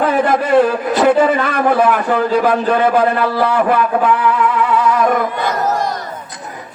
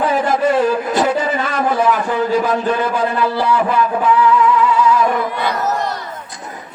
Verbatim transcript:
হয়ে যাবে, সেটার নাম হলো আসল জীবন। জোরে বলেন আল্লাহু আকবার।